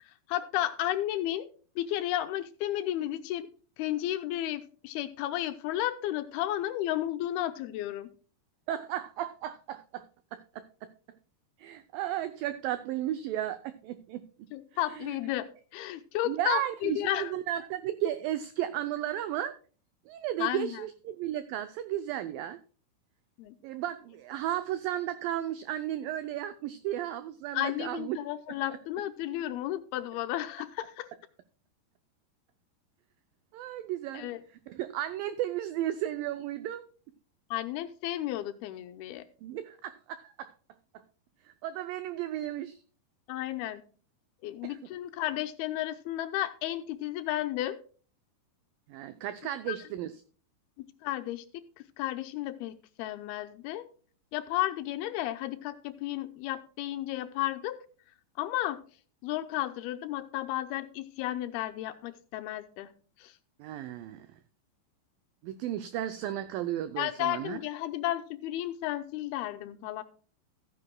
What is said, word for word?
Hatta annemin bir kere yapmak istemediğimiz için tencereyi şey tavayı fırlattığını, tavanın yamulduğunu hatırlıyorum. Aa, çok tatlıymış ya. Çok tatlıydı. Çok yani tatlıydı. Bunlar tabii ki eski anılar ama yine de Aynen. geçmişte bile kalsa güzel ya. Evet. Bak hafızanda kalmış, annen öyle yapmış diye hafızanda Annemin kalmış. Annemin tava fırlattığını hatırlıyorum, unutmadı bana. Ay, güzel. Evet. Annen temizliği seviyor muydu? Annem sevmiyordu temizliği. O da benim gibiymiş. Aynen. Bütün kardeşlerin arasında da en titizi bendim. Ha, kaç kardeştiniz? Üç kardeştik. Kız kardeşim de pek sevmezdi. Yapardı gene de. Hadi kalk yapayım, yap deyince yapardık. Ama zor kaldırırdım. Hatta bazen isyan ederdi. Yapmak istemezdi. Ha. Bütün işler sana kalıyordu ben o zaman. Ben derdim ki hadi ben süpüreyim sen sil derdim falan.